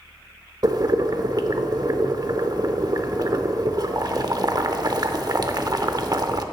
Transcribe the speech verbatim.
(no speech)